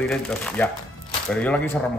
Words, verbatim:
directo, ya. Pero yo la quise remojar.